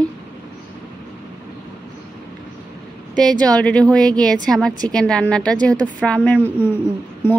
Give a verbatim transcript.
তো এই যে অলরেডি হয়ে গিয়েছে আমার চিকেন রান্নাটা। যেহেতু ফার্মের